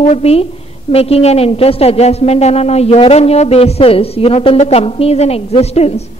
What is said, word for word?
would be making an interest adjustment, and on a year on year basis, you know, till the company is in existence,